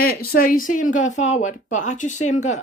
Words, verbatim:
Uh, so you see him go forward, but I just see him go